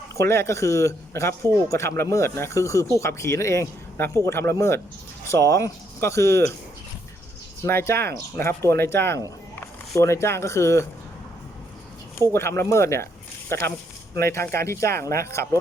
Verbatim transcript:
คนแรกก็คือนะครับผู้กระทำละเมิดนะคือคือผู้ขับขี่นั่นเองนะผู้กระทำละเมิดสองก็คือนายจ้างนะครับตัวนายจ้างตัวนายจ้างก็คือผู้กระทำละเมิดเนี่ยกระทำในทางการที่จ้างนะขับรถ